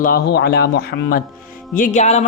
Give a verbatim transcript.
अल्लाहु अला मुहम्मद। ये ग्यारह